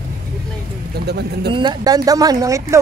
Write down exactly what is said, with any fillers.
Dandaman, dandaman. Na, dandaman ng itlog.